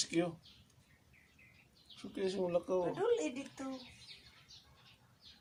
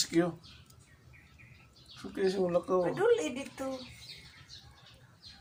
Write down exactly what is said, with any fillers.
Skill. Suka sih mulak kau. Peduli itu.